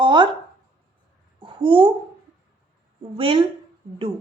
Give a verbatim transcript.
or who will do.